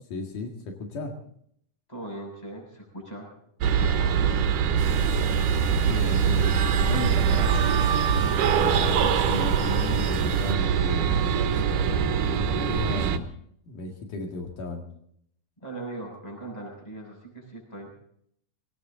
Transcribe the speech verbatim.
Sí, sí, ¿se escucha? Todo bien, che, se escucha. Eh, hoy quería saber si música preferís o trivia. Me dijiste que te gustaban. Dale, amigo, me encantan las trivias, así que sí estoy.